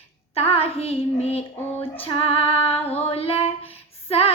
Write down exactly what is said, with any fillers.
ताही में ओछा ओले